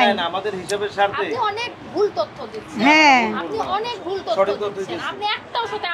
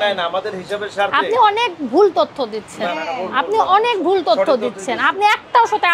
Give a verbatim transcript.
আমাদের হিসাবের স্বার্থে আপনি অনেক ভুল তথ্য দিচ্ছেন। হ্যাঁ আপনি অনেক ভুল তথ্য দিচ্ছেন। আপনি একটাও সাথে